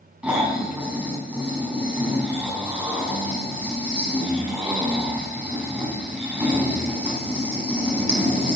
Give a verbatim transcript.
(no speech)